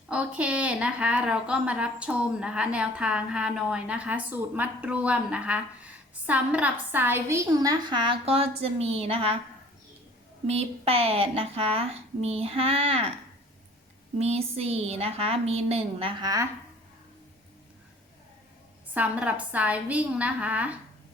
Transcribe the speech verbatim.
โอเคนะคะเราก็มารับชมนะคะแนวทางฮานอยนะคะสูตรมัดรวมนะคะสำหรับสายวิ่งนะคะก็จะมีนะคะมีแปดนะคะมีห้ามีสี่นะคะมีหนึ่งนะคะสำหรับสายวิ่งนะคะ